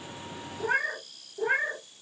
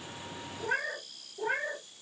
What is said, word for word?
(no speech)